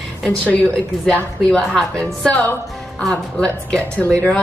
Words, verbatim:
and show you exactly what happened. So um, let's get to later on.